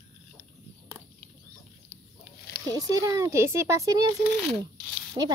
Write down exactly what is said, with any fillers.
Diisi dah, diisi pasirnya sini. Ini